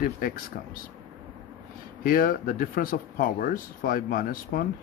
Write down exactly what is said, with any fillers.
X comes. Here the difference of powers, five minus one,